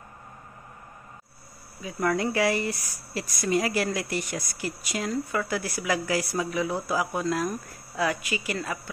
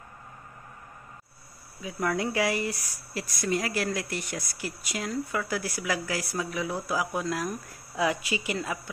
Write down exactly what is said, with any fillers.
Good morning guys, it's me again, Leticia's Kitchen. For today's vlog guys, magluluto ako ng uh, chicken apron.